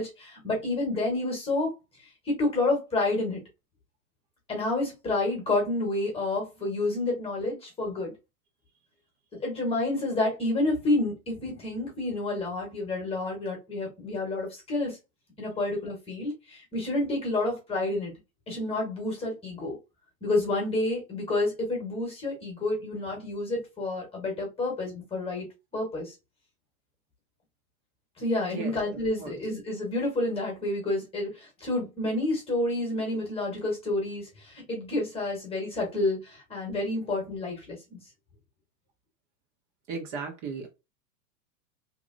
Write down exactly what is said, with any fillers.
But even then, he was so, he took a lot of pride in it, and how his pride got in the way of using that knowledge for good. It reminds us that even if we if we think we know a lot, we've read a lot, we got- we have we have a lot of skills in a particular field, we shouldn't take a lot of pride in it. It should not boost our ego, because one day, because if it boosts your ego, you will not use it for a better purpose, for right purpose. So yeah, Indian Yes, culture of is course. is is beautiful in that way, because it, through many stories, many mythological stories, it gives us very subtle and very important life lessons. Exactly.